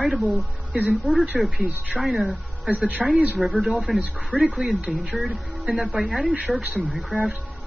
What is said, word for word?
is in order to appease China, as the Chinese river dolphin is critically endangered, and that by adding sharks to Minecraft,